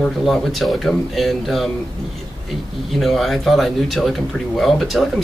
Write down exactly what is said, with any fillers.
Worked a lot with Telecom, and um, you know, I thought I knew Telecom pretty well, but Telecom